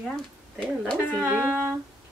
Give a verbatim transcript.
Yeah. Damn, that was easy.